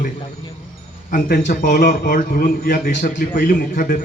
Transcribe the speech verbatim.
आणि त्यांच्या पावलावर पाऊल ठेवून या देशातली पहिली मुख्याध्यापिका